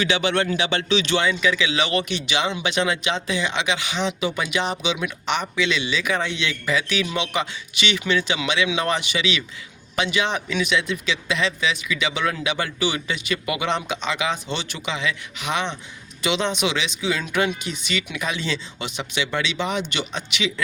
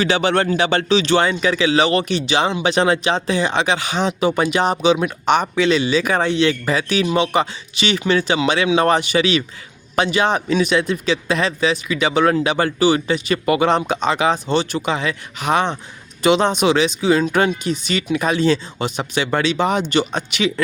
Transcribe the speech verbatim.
Double one double two join करके लोगों की जान बचाना चाहते हैं? अगर हाँ तो पंजाब गवर्नमेंट आपके लिए लेकर आई है एक बेहतरीन मौका। Chief minister Maryam Nawaz Sharif Punjab initiative के तहत rescue double one double two internship programme का आगाज़ हो चुका है। हाँ, चौदह सौ रेस्क्यू इंटर्न की सीट निकाली है और सबसे बड़ी बात जो अच्छी